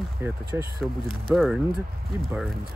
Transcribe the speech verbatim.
И это чаще всего будет burned и burned.